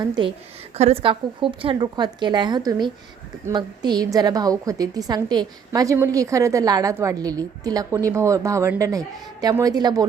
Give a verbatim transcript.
म्हणते खरंच काकू खूप छान रुखवात केला आहे हं तुम्ही. मग ती जरा भावूक होते. ती सांगते माझी मुलगी खरं तर लाडात वाढलेली, तिला कोणी भाव भावंड नाही, त्यामुळे तिला बोल